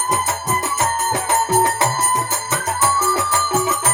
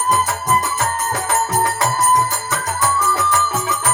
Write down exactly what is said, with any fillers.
(no speech)